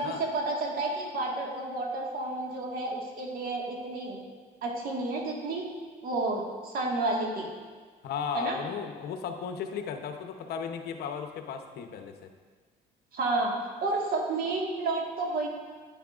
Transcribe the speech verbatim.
इससे पता चलता है कि वाटर वाटर फॉर्म जो है उसके लिए इतनी अच्छी नहीं है जितनी वो सामने वाली थी। हाँ, है ना? वो वो सबकॉन्शियसली करता है, उसको तो पता भी नहीं कि ये पावर उसके पास थी पहले से। हाँ, और सब मेन प्लॉट तो वही